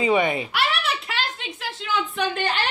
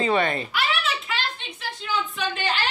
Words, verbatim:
Anyway. I have a casting session on Sunday. I